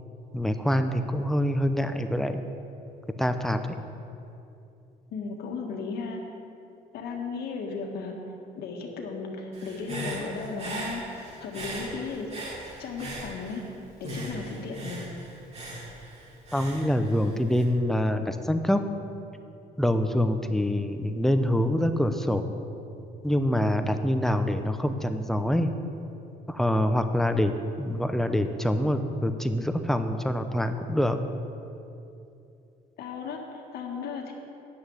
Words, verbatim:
Máy khoan thì cũng hơi hơi ngại với lại người ta phạt ấy. Ừm, cũng hợp lý ha. Ta đang nghĩ về việc là để cái tường để cái giấy ở đâu mà nó hợp lý tí ở trong cái phòng ấy, để chỗ nào thuận tiện nhỉ? Tao nghĩ là giường thì nên là đặt sát góc, đầu giường thì nên hướng ra cửa sổ, nhưng mà đặt như nào để nó không chắn gió ấy. Ờ, hoặc là để gọi là để trống ở, ở chính giữa phòng cho nó thoáng cũng được. Tao rất tao rất là thích